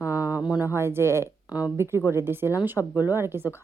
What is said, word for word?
মনে হয় যে বিক্রি করে দিয়েছিলাম সবগুলো, আর কিছু